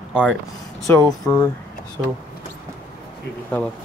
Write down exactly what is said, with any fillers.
All right. So for so. Hello.